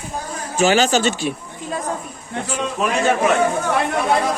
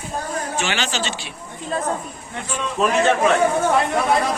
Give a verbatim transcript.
Joynal subject কি? Philosophy. কোন teacher পড়ায়?